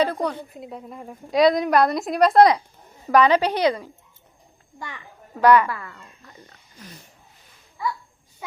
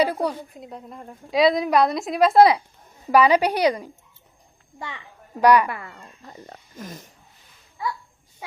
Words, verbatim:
এইটো কোন চিনি পাইছ না হলো এজনী বাজনী চিনি পাইছ না বানে পেহি এজনী বা বা বা